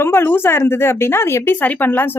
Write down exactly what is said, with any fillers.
ரொம்ப லூஸா இருந்தது அப்படின்னா அது எப்படி சரி பண்ணலாம்னு